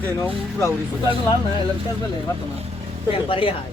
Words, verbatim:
এনো উড়া উড়ি তো লাল না লাগতাস বলে বাতো না টেম্পারি হাই